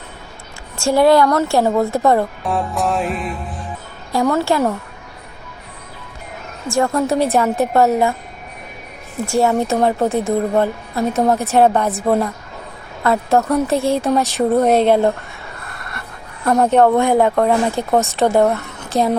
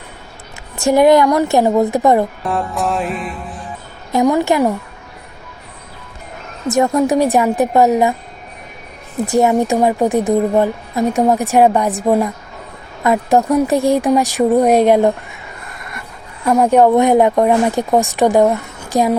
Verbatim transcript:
ছেলেরা এমন কেন বলতে পারো? এমন কেন? যখন তুমি জানতে পারলা যে আমি তোমার প্রতি দুর্বল, আমি তোমাকে ছাড়া বাঁচবো না, আর তখন থেকেই তোমার শুরু হয়ে গেল আমাকে অবহেলা করা, আমাকে কষ্ট দেওয়া। কেন?